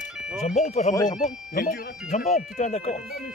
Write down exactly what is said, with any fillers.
Jambon ou pas jambon? Ouais, jambon. Jambon, jambon, putain, d'accord.